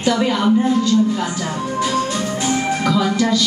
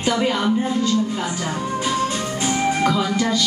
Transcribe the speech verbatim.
তবে আমরা দুজন কাটা ঘন্টার